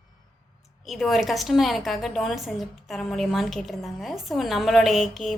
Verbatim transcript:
இது ஒரு கஸ்டமர் எனக்காக டோனட் செஞ்சு தர முடியுமான்னு கேட்டிருந்தாங்க. ஸோ நம்மளோட ஏகே